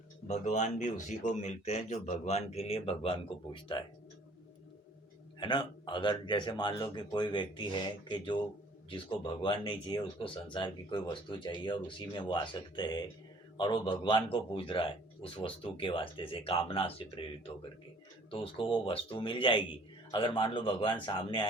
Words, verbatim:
भगवान भी उसी को मिलते हैं जो भगवान के लिए भगवान को पूछता है, है ना। अगर जैसे मान लो कि कोई व्यक्ति है कि जो जिसको भगवान नहीं चाहिए, उसको संसार की कोई वस्तु चाहिए और उसी में वो आसक्त है और वो भगवान को पूज रहा है उस वस्तु के वास्ते से, कामना से प्रेरित होकर के, तो उसको वो वस्तु मिल जाएगी। अगर मान लो भगवान सामने